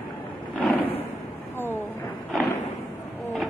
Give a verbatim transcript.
โอ้โอ้